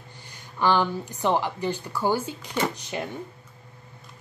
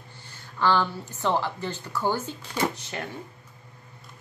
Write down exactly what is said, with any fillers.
Um, so uh, there's the Cozy Kitchen.